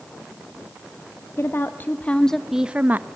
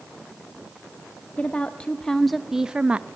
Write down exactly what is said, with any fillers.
Get about two pounds of beef or mutton.